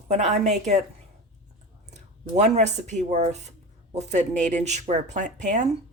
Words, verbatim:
when I make it, one recipe worth will fit an eight inch square pan.